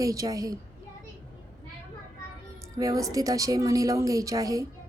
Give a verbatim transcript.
घ्यायचे आहे. व्यवस्थित असे मणी लावून घ्यायचे आहे.